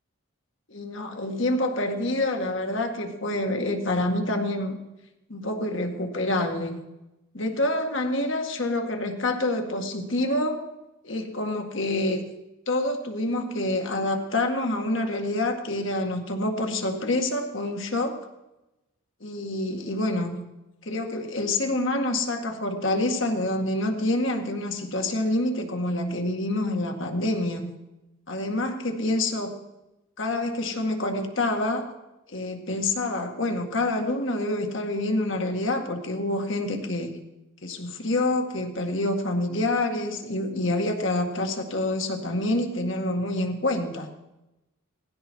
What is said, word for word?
Y no, el tiempo perdido, la verdad que fue eh, para mí también un poco irrecuperable. De todas maneras, yo lo que rescato de positivo es como que todos tuvimos que adaptarnos a una realidad que era, nos tomó por sorpresa, fue un shock. Y, y bueno, creo que el ser humano saca fortalezas de donde no tiene ante una situación límite como la que vivimos en la pandemia. Además que pienso, cada vez que yo me conectaba, eh, pensaba, bueno, cada alumno debe estar viviendo una realidad porque hubo gente que, que sufrió, que perdió familiares y, y había que adaptarse a todo eso también y tenerlo muy en cuenta.